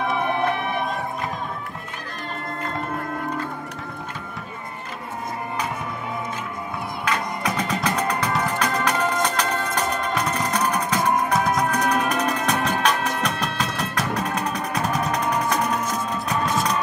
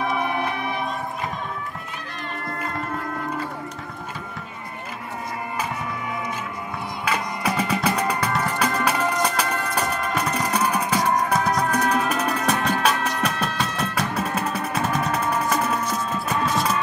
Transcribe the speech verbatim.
(no speech)